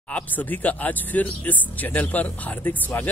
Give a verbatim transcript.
आप सभी का आज फिर इस चैनल पर हार्दिक स्वागत।